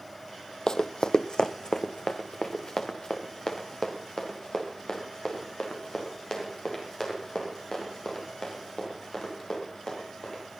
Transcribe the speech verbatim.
(no speech)